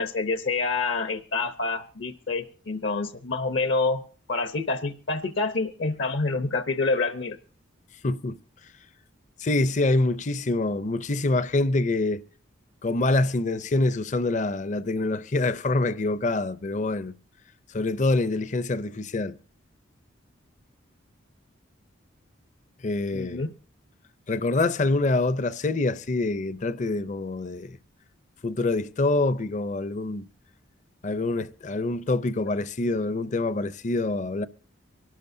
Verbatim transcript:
hacer ya sea estafas, deepfake. Entonces, más o menos, por así, casi, casi, casi, estamos en un capítulo de Black Mirror. Sí, sí, hay muchísimo, muchísima gente que con malas intenciones usando la, la tecnología de forma equivocada, pero bueno, sobre todo la inteligencia artificial. Eh, Ujú. ¿Recordás alguna otra serie así de que trate de como de futuro distópico o algún, algún, est- algún tópico parecido, algún tema parecido a hablar?